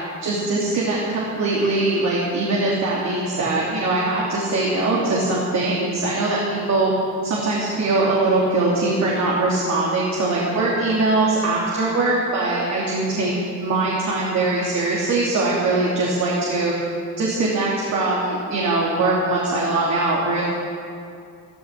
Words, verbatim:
just disconnect completely, like, even if that means that, you know, I have to say no to some things. I know that people sometimes feel a little guilty for not responding to like work emails after work, but I do take my time very seriously. So I really just like to disconnect from, you know, work once I log out, right?